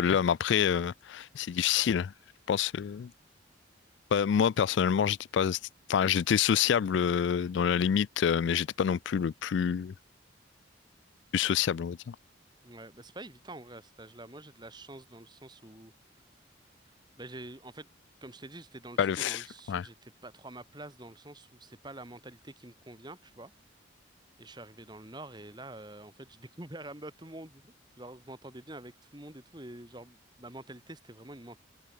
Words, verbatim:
L'homme, après, euh, c'est difficile. Je pense que... bah, moi, personnellement, j'étais pas... Enfin, j'étais sociable euh, dans la limite, euh, mais j'étais pas non plus le plus... plus sociable, on va dire. Ouais, bah c'est pas évident en vrai à cet âge-là. Moi, j'ai de la chance dans le sens où... Bah, j'ai... En fait, comme je t'ai dit, j'étais dans le, pas le f... dans le... Ouais. J'étais pas trop à ma place dans le sens où c'est pas la mentalité qui me convient, tu vois. Et je suis arrivé dans le nord et là, euh, en fait, j'ai découvert un autre monde. Genre, je m'entendais bien avec tout le monde et tout. Et genre, ma mentalité, c'était vraiment une mentalité